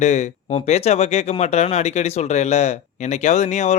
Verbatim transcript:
டே உன் பேச்ச அவ கேட்க மாட்டான்னு அடிக்கடி சொல்றேல்ல, என்னைக்காவது நீ அவளோட